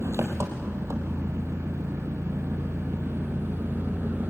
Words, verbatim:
(no speech)